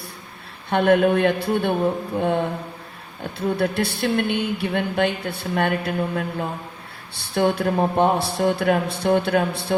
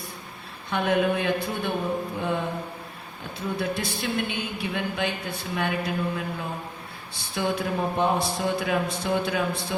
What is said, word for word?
hallelujah, through the uh, through the testimony given by the Samaritan woman, Lord. Stotram, Appa, Stotram, Stotram, Stotram.